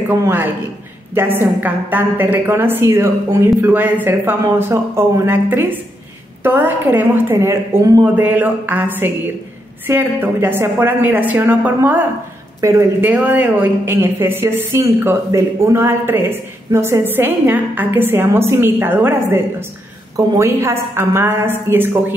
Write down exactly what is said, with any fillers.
como alguien, ya sea un cantante reconocido, un influencer famoso o una actriz. Todas queremos tener un modelo a seguir, ¿cierto? Ya sea por admiración o por moda. Pero el día de hoy, en Efesios cinco, del uno al tres, nos enseña a que seamos imitadoras de Dios, como hijas amadas y escogidas.